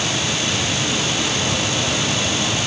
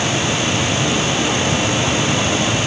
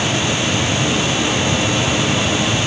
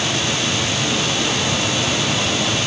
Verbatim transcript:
(no speech)